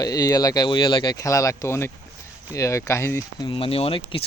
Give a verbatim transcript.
এই এলাকায় ওই এলাকায় খেলা লাগতো, অনেক কাহিনী মানে অনেক কিছু